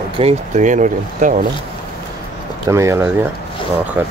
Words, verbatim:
Ok, estoy bien orientado, ¿no? Esta media la día. Vamos a bajar